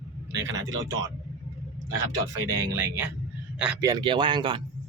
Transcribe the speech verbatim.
ในขณะที่เราจอดนะครับจอดไฟแดงอะไรอย่างเงี้ยอ่ะเปลี่ยนเกียร์ว่างก่อน